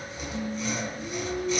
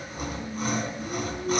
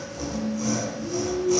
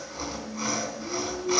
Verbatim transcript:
(no speech)